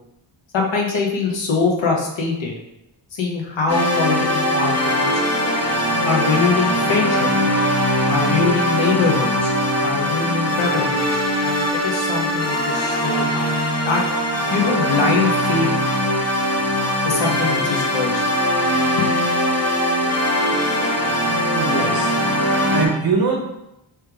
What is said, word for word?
Sometimes I feel so frustrated seeing how political arguments are ruining friendship, are ruining neighborhoods, are ruining brotherhoods, and it is something which is so that you know blind faith is something which is worse. Yes. And you know,